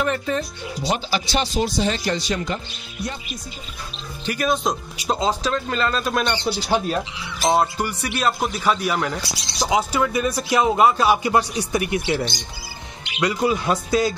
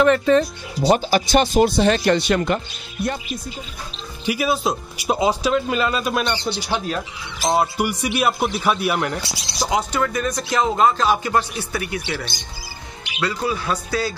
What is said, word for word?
बेटे बहुत अच्छा सोर्स है कैल्शियम का, ये आप किसी को, ठीक है दोस्तों। तो ऑस्टेवेट मिलाना तो मैंने आपको दिखा दिया और तुलसी भी आपको दिखा दिया मैंने। तो ऑस्टेवेट देने से क्या होगा कि आपके पास इस तरीके से रहेंगे, बिल्कुल हंसते